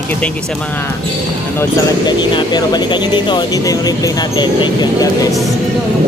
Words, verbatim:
Thank you, thank you sa mga nanood sa live kanina. Pero balikan nyo dito, dito yung replay natin. Thank you, God bless.